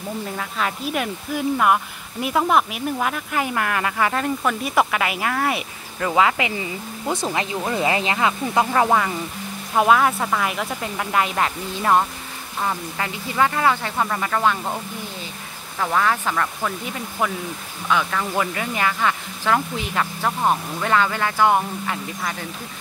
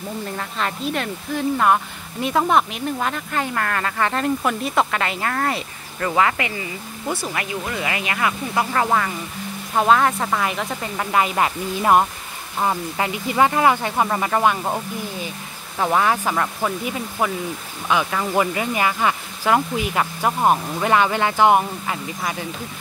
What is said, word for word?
มุมหนึ่งนะคะที่เดินขึ้นเนาะอันนี้ต้องบอกนิดนึงว่าถ้าใครมานะคะถ้าเป็นคนที่ตกกระไดง่ายหรือว่าเป็นผู้สูงอายุหรืออะไรเงี้ยค่ะคงต้องระวังเพราะว่าสไตล์ก็จะเป็นบันไดแบบนี้เนาะแต่ดิคิดว่าถ้าเราใช้ความระมัดระวังก็โอเคแต่ว่าสำหรับคนที่เป็นคนกังวลเรื่องนี้ค่ะจะต้องคุยกับเจ้าของเวลาเวลาจองอันดิพาเดินขึ้น